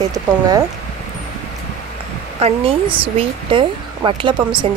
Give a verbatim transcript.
சேர்த்துக்கோங்க. அண்ணி ஸ்வீட்டு வட்டலப்பம் செஞ்சு